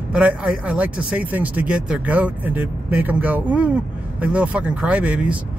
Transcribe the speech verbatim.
But I, I, I like to say things to get their goat and to make them go, ooh, like little fucking crybabies.